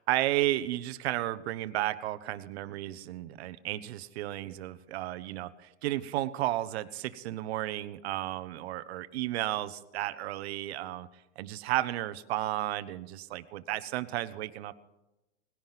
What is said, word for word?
I you just kind of were bringing back all kinds of memories and, and anxious feelings of uh, you know getting phone calls at six in the morning um, or, or emails that early um, and just having to respond and just like with that sometimes waking up